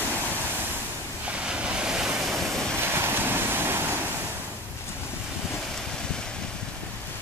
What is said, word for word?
(no speech)